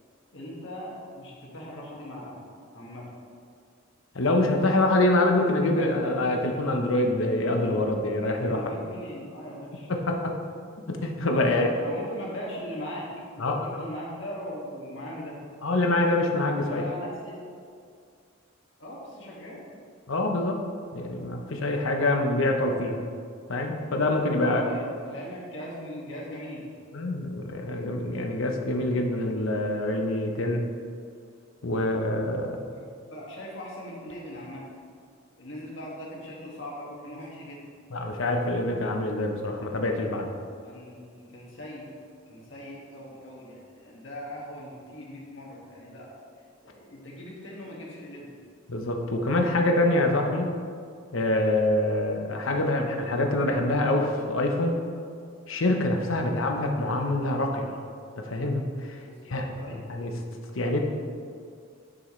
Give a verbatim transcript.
انت مش هترتاح الراحه دي مع عامه. لو مش هرتاح الراحه دي انا عارف ممكن اجيب لي آه، آه، تليفون اندرويد يقضي الغرض دي يريح لي راحه. جميل، اه يا باشا. بقى يعني. او ممكن ما تبيعش اللي معاك، اه. تفضل معاك ده ومعاك ده. اه اللي معايا ده مش معاك بس صحيح. بعدها تسيب. اه بس شغال. اه بالظبط، يعني ما فيش اي حاجه بيعطل فيه، فاهم؟ فده ممكن اه يبقى. يعني كلامك جهاز جهاز جميل. مم، يعني جهاز جميل جدا الريلمي عشرة. و لا شايفه احسن من حداشر عامه. النزل بتاعه دلوقتي بشكل صعب قوي، كان وحش جدا. لا مش عارف الليفل كان عامل ازاي بصراحه، ما تابعتش بعده. كان كان سيء. كان سيء قوي قوي يعني، ده اهون بكتير مية مره يعني. لا انت تجيب ال عشرة وما تجيبش ال حداشر. بالظبط. وكمان حاجه تانية يا صاحبي، آه، حاجه بحب الحاجات اللي انا بحبها قوي في ايفون، الشركه نفسها بتعاملك معامله راقيه، انت فاهم؟ بالظبط ايوه. يعني يعني